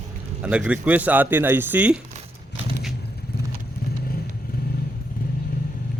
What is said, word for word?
Ang nag-request sa atin ay si